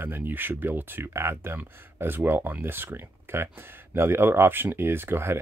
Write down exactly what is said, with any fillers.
and then you should be able to add them as well on this screen. Okay. Now the other option is go ahead